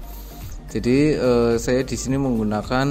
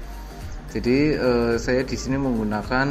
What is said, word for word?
Jadi uh, saya di sini menggunakan